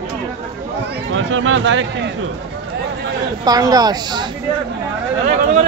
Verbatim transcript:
ছয়শোর মাছ direct তিনশো পাঙ্গাস।